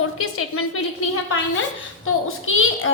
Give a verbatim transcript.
court के statement पे लिखनी है फाइनल, तो उसकी